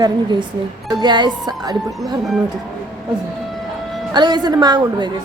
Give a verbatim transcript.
ഇറങ്ങി guys guys അടിപൊളി അല്ല ഗൈസ് എൻ്റെ മാങ്ങ കൊണ്ടുപോയി ഗൈസ്